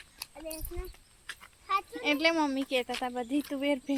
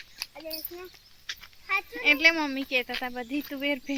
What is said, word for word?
એટલે મમ્મી કહેતા હતા બધી તુવેર